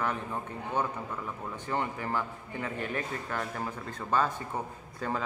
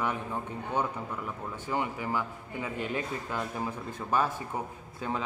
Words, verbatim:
¿no? que importan para la población, el tema de energía eléctrica, el tema de servicios básicos, el tema de